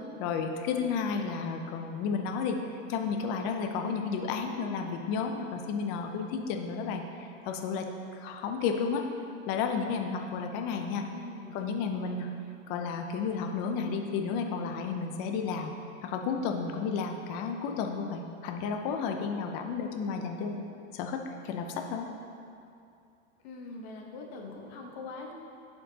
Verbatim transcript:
Rồi cái thứ hai là còn như mình nói đi, trong những cái bài đó thì còn có những cái dự án nữa, làm việc nhóm hoặc là seminar, cái thuyết trình nữa đó bạn. Thật sự là không kịp luôn á. Là đó là những ngày mình học gọi là cả ngày nha. Còn những ngày mà mình gọi là kiểu như học nửa ngày đi thì nửa ngày còn lại thì mình sẽ đi làm, hoặc là cuối tuần mình cũng đi làm cả cuối tuần luôn vậy. Thành ra đâu có thời gian nào rảnh để mà dành cho sở thích cái làm sách đâu. Ừ, vậy là cuối tuần cũng không có quá